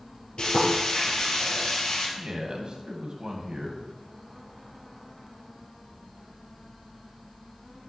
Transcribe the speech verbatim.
Yes, there was one here.